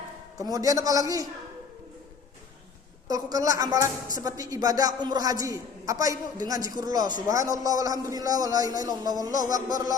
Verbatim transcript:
Kemudian apa lagi? Lakukanlah amalan seperti ibadah umroh haji. Apa itu? Dengan zikrullah, subhanallah walhamdulillah wala ilaha illallah wallahu akbar.